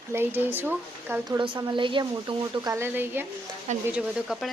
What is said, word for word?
લઈ જઈશું. કાલ થોડો સામાન લઈ ગયા, મોટું મોટું કાલે લઈ ગયા, અને બીજું બધું કપડાં